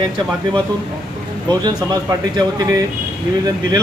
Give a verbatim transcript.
यांच्या माध्यमातून बहुजन समाज पार्टीच्या वतीने निवेदन दिलेलं